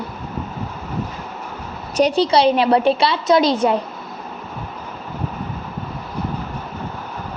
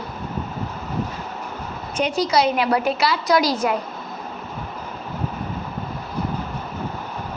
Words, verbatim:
જેથી કરીને બટેકા ચડી જાય।